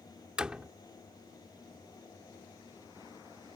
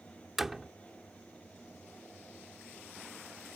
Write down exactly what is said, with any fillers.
(no speech)